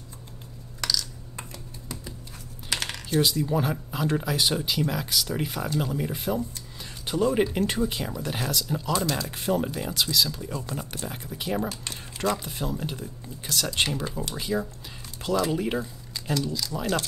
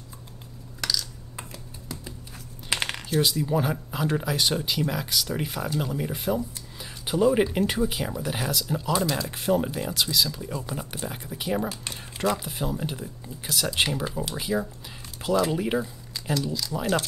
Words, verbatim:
Here's the one hundred I S O T MAX thirty-five millimeter film. To load it into a camera that has an automatic film advance, we simply open up the back of the camera, drop the film into the cassette chamber over here, pull out a leader, and line up